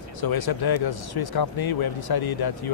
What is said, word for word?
So A S M Tech, as a Swiss company, we have decided that you